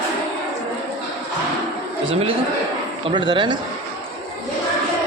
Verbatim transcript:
જમી લીધું? કમ્પ્લીટ ધરાય ને?